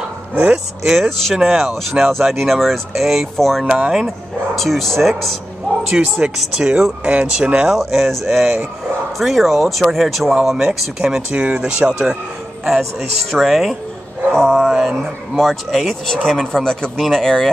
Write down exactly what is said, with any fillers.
This is Chanel. Chanel's I D number is A four nine two six two six two, and Chanel is a three-year-old short-haired Chihuahua mix who came into the shelter as a stray on March eighth. She came in from the Covina area.